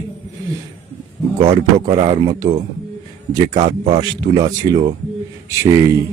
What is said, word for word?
গর্ব করার মতো যে কার্পাস তুলা ছিল সেই